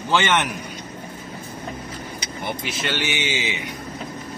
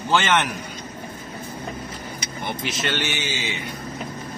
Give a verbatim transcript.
Boyan officially